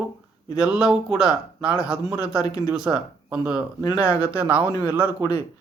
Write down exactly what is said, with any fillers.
ಇದೆಲ್ಲವೂ ಕೂಡ ನಾಳೆ ಹದಿಮೂರನೇ ತಾರೀಕಿನ ದಿವಸ ಒಂದು ನಿರ್ಣಯ ಆಗುತ್ತೆ. ನಾವು ನೀವು ಎಲ್ಲರೂ ಕೂಡಿ